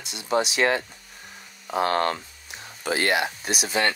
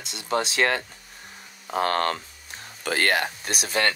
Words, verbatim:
This is bus yet, um, but yeah, this event